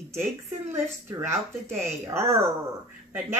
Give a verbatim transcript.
He digs and lifts throughout the day, Arr! But now